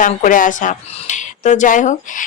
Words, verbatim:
করে আসা। তো যাই হোক,